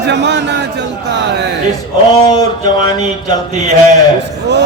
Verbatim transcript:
जमाना चलता है, जिस ओर जवानी चलती है।